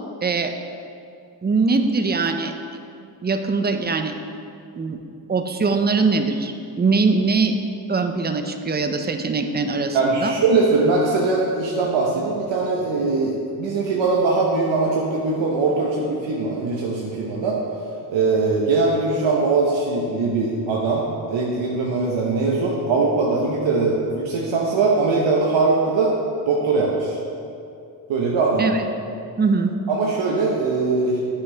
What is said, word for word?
e, nedir yani yakında yani opsiyonların nedir? Ne, ne ön plana çıkıyor ya da seçeneklerin arasında? Yani şöyle söyleyeyim, ben kısaca işten bahsedeyim. Bir tane e, bizim firmadan daha büyük ama çok da büyük olan orta ölçekli bir firma, önce çalıştığım firmadan. E, genel müdür şu an Boğaziçi diye bir adam, elektrik mühendisliğinden mezun, Avrupa'da, İngiltere'de yüksek lisansı var, Amerika'da Harvard'da doktora yapmış. Böyle bir adam. Evet. Hı hı. Ama şöyle, e,